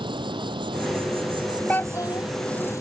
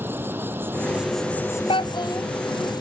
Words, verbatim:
Daddy.